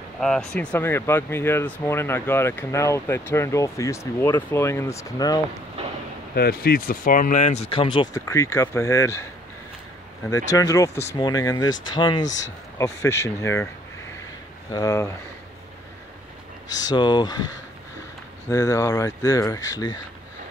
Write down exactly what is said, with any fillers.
Uh, seen something that bugged me here this morning. I got a canal that they turned off. There used to be water flowing in this canal. Uh, it feeds the farmlands. It comes off the creek up ahead. And they turned it off this morning, and there's tons of fish in here. Uh, so there they are right there, actually.